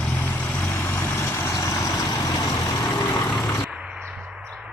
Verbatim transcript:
(no speech)